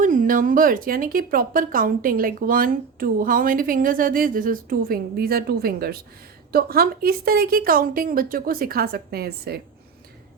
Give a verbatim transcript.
numbers यानी कि proper counting like one two how many fingers are this this is two fingers these are two fingers तो हम इस तरह की काउंटिंग बच्चों को सिखा सकते हैं इससे।